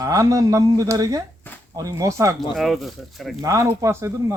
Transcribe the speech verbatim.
ನಾನು ನಂಬಿದವರಿಗೆ ಅವ್ರಿಗೆ ಮೋಸ ಆಗ್ಬಾರ್ದು. ನಾನು ಉಪವಾಸ ಇದ್ರು